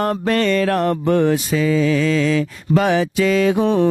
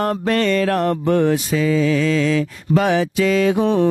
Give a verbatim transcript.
बेरब से बचे हुए